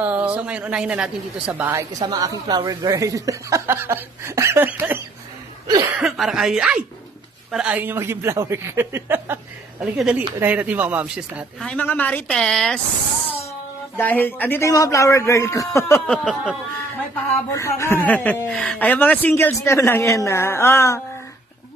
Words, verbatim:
Oh. So ngayon, unahin na natin dito sa bahay kasama aking flower girl. Parang ayaw, ay! Parang ayaw nyo maging flower girl. Halika, dali. Unahin natin yung mga momshes natin. Hi mga Marites! Hello. Dahil, andito yung mga flower girl ko. May pahabol pa nga eh. Ay, mga singles na lang yan ha. Ah.